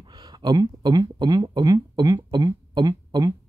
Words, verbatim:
um, um, um, um, um, um, um, um.